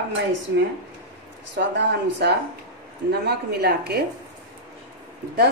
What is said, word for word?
अब मैं इसमें स्वादानुसार नमक मिला के दस